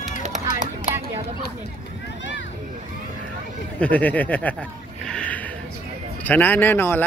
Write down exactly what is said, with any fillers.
ถ่ายคลิปอย่างเดียวแล้วพูดนี่ชนะแน่นอน